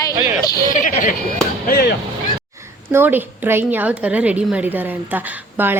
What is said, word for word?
ನೋಡಿ ಟ್ರೈನ್ ಯಾವ ಥರ ರೆಡಿ ಮಾಡಿದ್ದಾರೆ ಅಂತ. ಬಾಳೆ